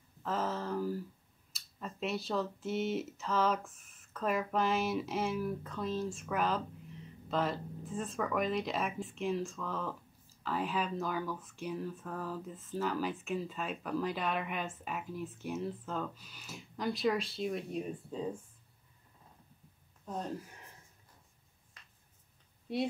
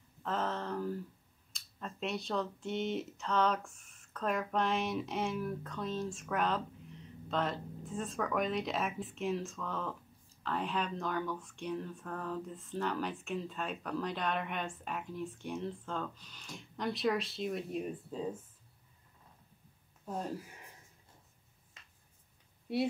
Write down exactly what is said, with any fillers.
um, a facial detox, clarifying, and clean scrub. But this is for oily to acne skins. Well, I have normal skin, so this is not my skin type, but my daughter has acne skin, so I'm sure she would use this. But these